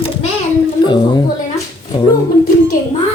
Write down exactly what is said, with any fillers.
แม่มันลูกสองคนเลยนะลูกมันกินเก่งมาก